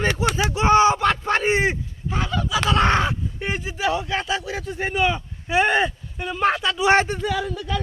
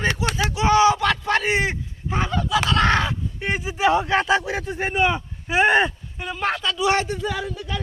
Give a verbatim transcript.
করছে গো বাটপারি হারাম দাদা এই যে দেহ গাথা করে তুই ন হ্যাঁ মাথা ডুহাই দিছে আর